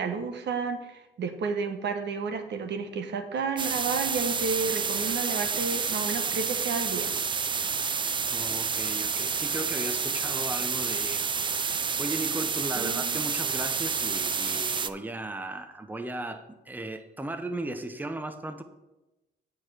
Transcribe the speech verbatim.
la usan, después de un par de horas te lo tienes que sacar, lavar, y ahí te recomiendan lavarte más o menos tres veces al día. Ok, ok. Sí, creo que había escuchado algo de... Oye, Nicole, pues la verdad que muchas gracias y, y voy a, voy a eh, tomar mi decisión lo más pronto